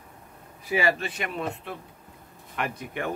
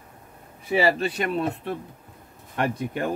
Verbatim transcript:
Sim, é do que é monstro, a dica é o